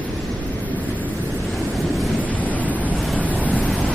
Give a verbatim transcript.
(no speech)